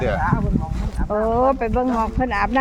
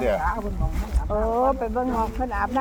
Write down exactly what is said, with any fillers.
เออไปเบิ่งหมองเพิ่นอาบน้ำ